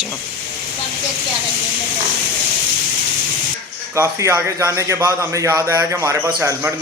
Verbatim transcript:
काफ़ी आगे जाने के बाद हमें याद आया कि हमारे पास हेलमेट